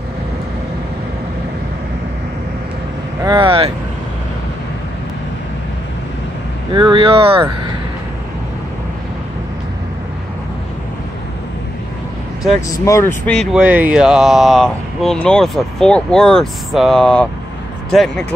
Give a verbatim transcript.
Alright. Here we are. Texas Motor Speedway, uh, a little north of Fort Worth, uh, technically.